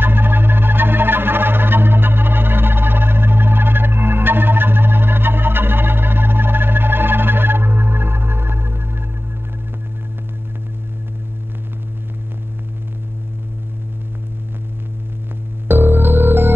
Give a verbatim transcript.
(no speech)